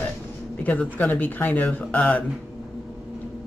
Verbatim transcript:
it because it's going to be kind of um,